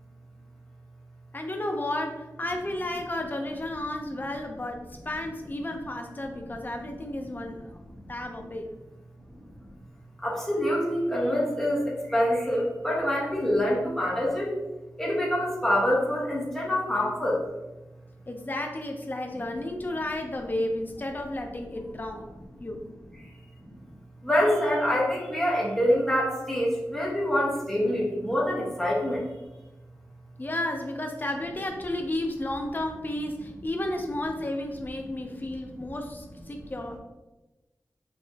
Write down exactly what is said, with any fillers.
And you know what? I feel like our generation earns well but spends even faster because everything is one tab away. Absolutely, convenience is expensive, but when we learn to manage it, it becomes powerful instead of harmful. Exactly, it's like learning to ride the wave instead of letting it drown you. Well said, I think we are entering that stage where we want stability more than excitement. Yes, because stability actually gives long term peace. Even small savings make me feel more secure.